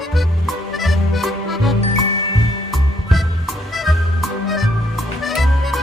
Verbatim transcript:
(no speech)